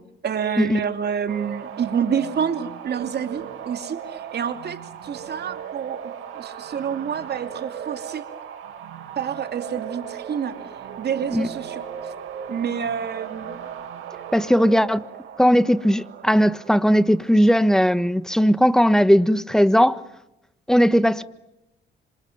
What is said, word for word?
Heu, Mmh mh. leur, hem, ils vont défendre leurs avis aussi et en fait, tout ça pour s selon moi, va être faussé par, heu, cette vitrine des réseaux Mmh. sociaux. Mais hem Parce que regarde, quand on était plus j à notre enfin, quand on était plus jeunes, hem, si on prend quand on avait douze treize ans, on n'était pas su